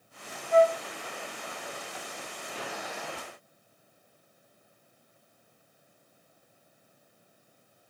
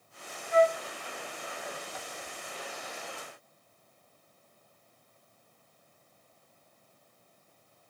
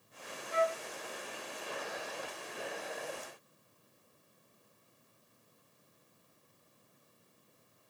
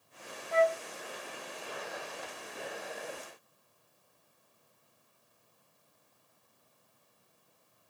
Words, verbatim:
(no speech)